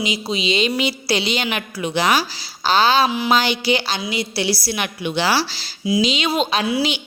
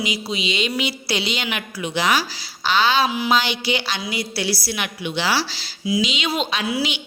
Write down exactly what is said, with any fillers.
నీకు ఏమీ తెలియనట్లుగా ఆ అమ్మాయికే అన్నీ తెలిసినట్లుగా నీవు అన్నీ